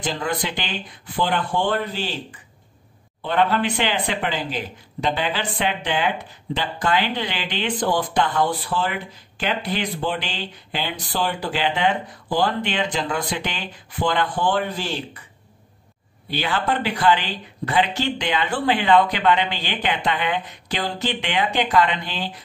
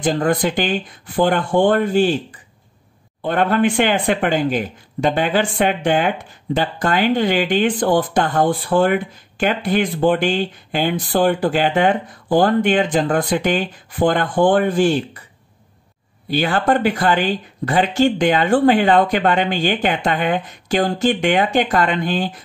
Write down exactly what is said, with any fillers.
generosity for a whole week. और अब हम इसे ऐसे पढ़ेंगे. The beggar said that the kind ladies of the household kept his body and soul together on their generosity for a whole week. यहाँ पर भिखारी घर की दयालु महिलाओं के बारे में ये कहता है कि उनकी दया के कारण ही